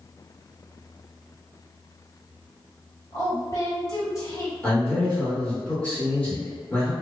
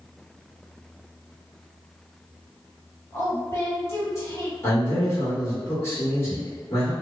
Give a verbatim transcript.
Oh, Ben, do take. I'm very fond of books and music. My